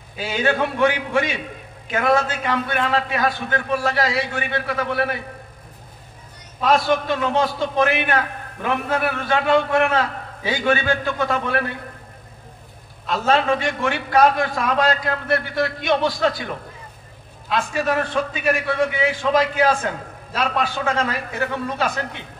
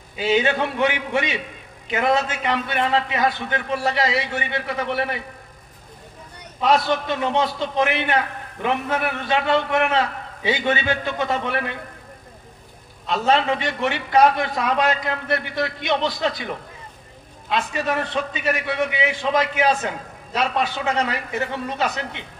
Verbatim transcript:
এইরকম গরিব গরিব কেরালাতে কাম করে আনা টেহা সুদের পর লাগা, এই গরিবের কথা বলে নাই। পাঁচ ওয়াক্ত নামাজ তো পড়েই না, রমজানের রোজাটাও করে না, এই গরিবের তো কথা বলে নাই। আল্লাহর নবী গরিব কাজ সাহাবায়ে কেরামদের ভিতরে কি অবস্থা ছিল। আজকে ধরেন সত্যিকারই কইব কি এই সবাই কে আছেন যার পাঁচশো টাকা নাই, এরকম লোক আছেন কি?